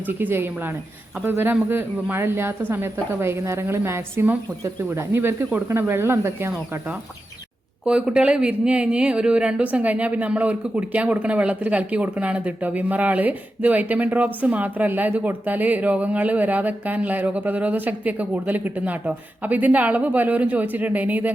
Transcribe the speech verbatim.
ഉച്ചയ്ക്ക് ചെയ്യുമ്പോഴാണ്. അപ്പോൾ ഇവരെ നമുക്ക് മഴ ഇല്ലാത്ത സമയത്തൊക്കെ വൈകുന്നേരങ്ങളിൽ മാക്സിമം മുറ്റത്ത് വിടാം. ഇനി ഇവർക്ക് കൊടുക്കുന്ന വെള്ളം എന്തൊക്കെയാണെന്ന് നോക്കാട്ടോ. കോഴിക്കുട്ടികൾ വിരിഞ്ഞ് കഴിഞ്ഞ് ഒരു രണ്ട് ദിവസം കഴിഞ്ഞാൽ പിന്നെ നമ്മൾ അവർക്ക് കുടിക്കാൻ കൊടുക്കുന്ന വെള്ളത്തിൽ കലക്കി കൊടുക്കണതാണ് ഇത് കേട്ടോ. വിമറാള് ഇത് വൈറ്റമിൻ ഡ്രോപ്സ് മാത്രമല്ല, ഇത് കൊടുത്താൽ രോഗങ്ങൾ വരാതെക്കാനുള്ള രോഗപ്രതിരോധ ശക്തിയൊക്കെ കൂടുതൽ കിട്ടുന്ന കേട്ടോ. അപ്പോൾ ഇതിൻ്റെ അളവ് പലരും ചോദിച്ചിട്ടുണ്ട്. ഇനി ഇത്